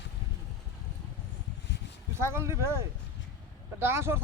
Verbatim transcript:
তুই ছাগল নিবে ডাঙা